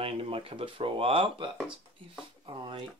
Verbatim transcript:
in my cupboard for a while, but if I